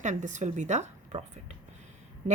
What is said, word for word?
and this will be the profit.